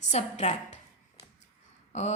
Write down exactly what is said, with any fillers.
subtract.